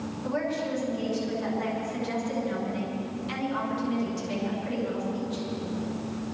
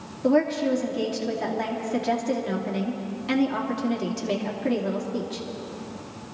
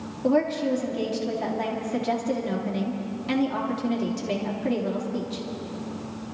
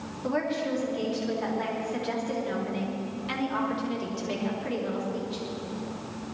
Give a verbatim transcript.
The work she was engaged with at length suggested an opening, and the opportunity to make a pretty little speech.